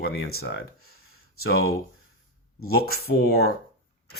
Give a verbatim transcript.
on the inside. So look for